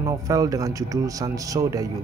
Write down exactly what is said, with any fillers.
novel dengan judul Sansodayu.